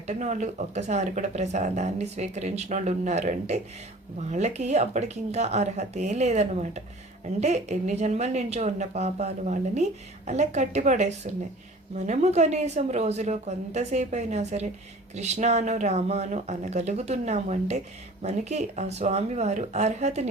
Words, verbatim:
పెట్టిన వాళ్ళు ఒక్కసారి కూడా ప్రసాదాన్ని స్వీకరించిన వాళ్ళు ఉన్నారు అంటే వాళ్ళకి అప్పటికి ఇంకా అర్హతే లేదనమాట. అంటే ఎన్ని జన్మల నుంచో ఉన్న పాపాలు వాళ్ళని అలా కట్టిపడేస్తున్నాయి. మనము కనీసం రోజులో కొంతసేపు అయినా సరే కృష్ణాను రామాను అనగలుగుతున్నాము అంటే మనకి ఆ స్వామివారు అర్హతని